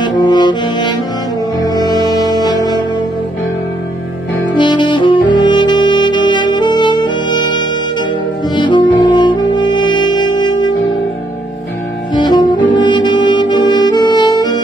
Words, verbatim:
(no speech)